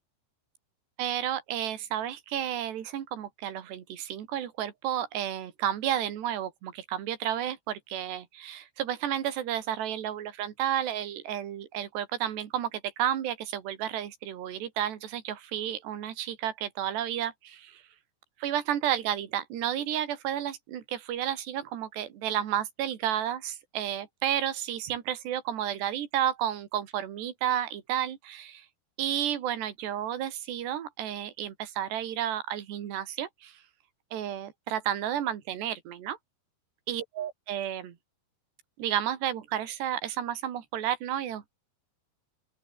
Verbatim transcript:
Pero, eh, ¿sabes que dicen como que a los veinticinco el cuerpo, eh, cambia de nuevo, como que cambia otra vez? Porque supuestamente se te desarrolla el lóbulo frontal, el el el cuerpo también como que te cambia, que se vuelve a redistribuir y tal. Entonces, yo fui una chica que toda la vida fui bastante delgadita. No diría que fue de las que fui de las chicas como que de las más delgadas, eh, pero sí siempre he sido como delgadita, con con formita y tal. Y bueno, yo decido, eh, empezar a ir a al gimnasio, eh, tratando de mantenerme, ¿no? Y de, digamos, de buscar esa esa masa muscular, ¿no? Y de